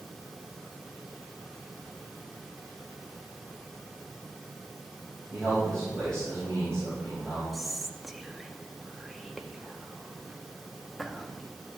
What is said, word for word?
We held this place as a means of being humble.